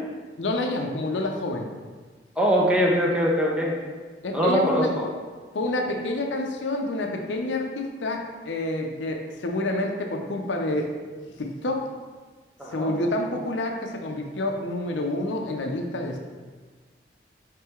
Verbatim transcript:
Lola y Llama, como Lola joven. Oh, ok, ok, ok, ok, ok. Es, no, no la conozco. Fue una pequeña canción de una pequeña artista eh, que seguramente por culpa de TikTok se volvió tan popular que se convirtió número uno en la lista de